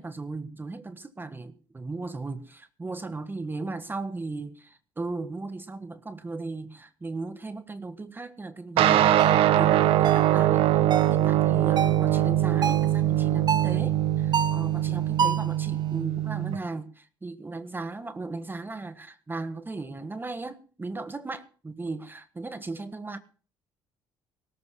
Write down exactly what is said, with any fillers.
vào rồi rồi hết tâm sức vào để để mua rồi. Mua sau đó thì nếu mà sau thì ừ mua thì sau thì vẫn còn thừa thì mình mua thêm các kênh đầu tư khác như là kênh vàng. Hiện tại thì uh, bọn chị đánh giá ấy, thật ra mình chỉ làm kinh tế, uh, bọn chị làm kinh tế và bọn chị um, cũng làm ngân hàng, thì cũng đánh giá mọi người đánh giá là vàng có thể năm nay á biến động rất mạnh, bởi vì thứ nhất là chiến tranh thương mại,